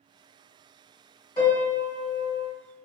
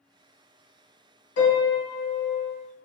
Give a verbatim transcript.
(no speech)